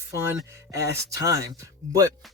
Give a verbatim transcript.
fun ass time. But